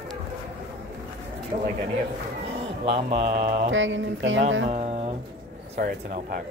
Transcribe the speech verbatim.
Do you like any of them? Llama. Dragon and panda. Llama. Sorry, it's an alpaca.